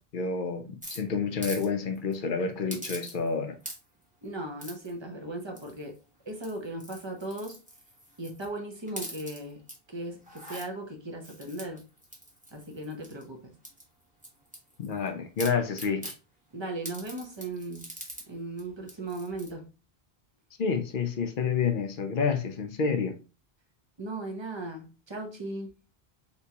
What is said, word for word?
Yo siento mucha vergüenza incluso de haberte dicho esto ahora. No, no sientas vergüenza porque es algo que nos pasa a todos y está buenísimo que, que, que sea algo que quieras atender. Así que no te preocupes. Dale, gracias, Vicky. Dale, nos vemos en, en un próximo momento. Sí, sí, sí, estaría bien eso. Gracias, en serio. No, de nada. Chau, chi.